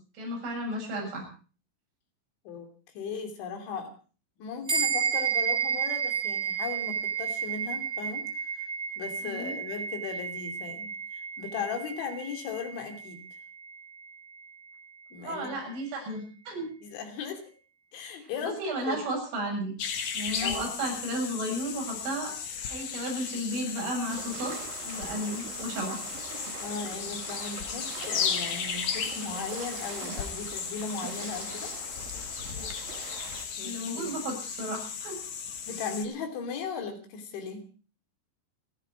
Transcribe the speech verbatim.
كأنه فعلًا مشوي على الفحم. أوكي، صراحة ممكن أفكّر أجرّبها مرّة، بس يعني هاحاول ما أكتّرش منها، فاهمة؟ بس إمم. غير كده لذيذة يعني. بتعرفي تعملي شاورما أكيد، بما آه، إنِّك لأ دي سهلة. دي سهلة إيه بُصّي هي أكتر ما لهاش وصفة عندي، يعني أنا آه، باقطّع الفراخ صغيّر وأحطها أي توابل في البيت بقى مع صوصات وأقلّب وأشوّح. آه، يعني ما بتعمليهاش يعني صوص معيّن أو قصدي تتبيلة معيّنة أو كده؟ اللي موجود أوكي. باحطه الصراحة. بتعملي لها تومية والّا بتكسّلي؟